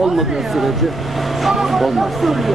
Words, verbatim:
Olmadığı sürece olmaz.